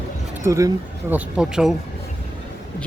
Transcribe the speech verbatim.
w którym rozpoczął